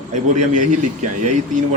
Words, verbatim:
आई बोल रही हम यही लिख के आए, यही तीन